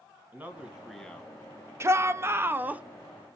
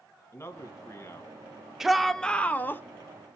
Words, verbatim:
Another three out. Come on!